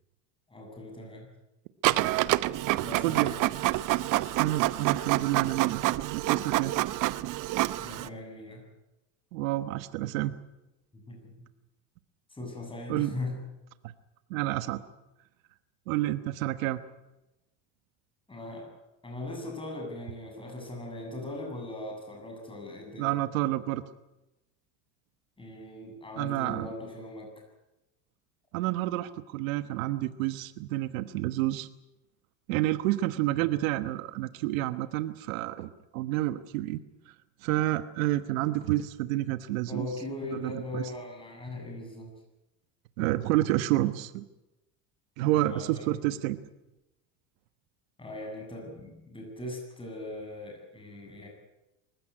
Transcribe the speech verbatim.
आपको उतर गए कुछ भी واو عشت رسم صدفة سعيدة قول أنا أسعد قول لي أنت في سنة كام؟ أنا أنا لسه طالب يعني في آخر سنة ليه. أنت طالب ولا اتخرجت ولا إيه لا الدنيا؟ أنا طالب برضه مم، عملت إيه أنا النهاردة في يومك؟ أنا النهاردة رحت الكلية كان عندي كويز الدنيا كانت في اللزوز يعني الكويز كان في المجال بتاعي أنا أنا كيو إي عامة ف أو ناوي أبقى كيو إي فكان عندي كويز فالدنيا كانت في هو اللزوز كيو إيه ده ده كان اللي هو كويس معناها إيه بالظبط؟ كواليتي أشورنس اللي هو سوفت وير اه تيستنج اه يعني أنت بتست آه، م- يعني